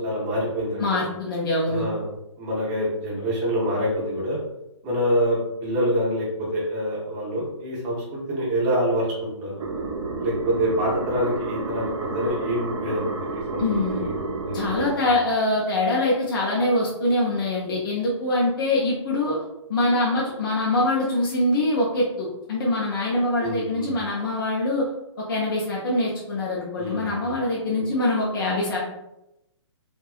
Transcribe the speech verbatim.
అలా మారిపోయిందండి. మారుతుందండి. అవును. ఆ! మనకి జనరేషన్‌లు మారే కొద్దీ గూడా, మన పిల్లలు గాని, లేకపోతే ఆహ్, వాళ్ళు ఈ సంస్కృతిని ఎలా అలవరుచుకుంటున్నారు? లేకపోతే పాత తరానికి, ఈ తరానికి మధ్యన ఏం భేదం ఉంది? ఈ హ్మ్. సంస్కృతి దీని చాలా మధ్యన? తే ఆహ్, తేడాలైతే చాలానే వస్తూనే ఉన్నాయండి. ఎందుకు అంటే, ఇప్పుడు మన అమ్మ చు మన అమ్మ వాళ్ళు చూసింది ఒక ఎత్తు. అంటే మన నాయనమ్మ వాళ్ళ హ్మ్. దగ్గర నుంచి హ్మ్. మన అమ్మ వాళ్ళు ఒక ఎనభై శాతం నేర్చుకున్నారనుకోండి. మన హ్మ్. అమ్మ వాళ్ళ దగ్గర నుంచి మనం ఒక యాభై శాతం